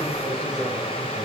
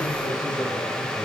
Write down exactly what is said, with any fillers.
(no speech)